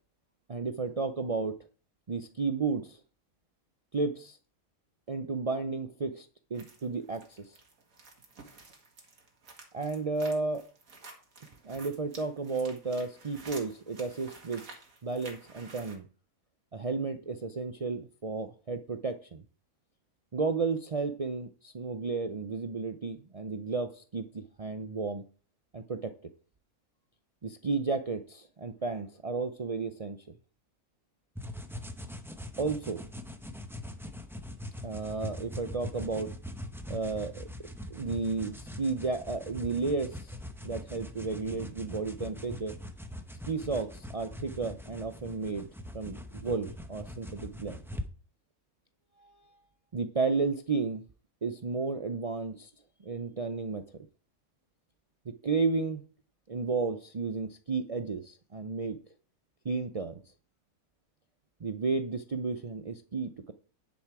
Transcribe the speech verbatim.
And if I talk about the ski boots, clips into binding fixed it to the axis. And uh, and if I talk about uh, ski poles, it assists with balance and timing. A helmet is essential for head protection. Goggles help in snow glare and visibility, and the gloves keep the hand warm and protected. The ski jackets and pants are also very essential. Also, uh, if I talk about uh, the ski ja- uh, the layers that help to regulate the body temperature, ski socks are thicker and often made from wool or synthetic blend. The parallel skiing is more advanced in turning method. The craving involves using ski edges and make clean turns. The weight distribution is key to control.